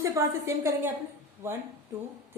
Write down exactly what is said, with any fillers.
से पांच से सेम करेंगे अपने वन टू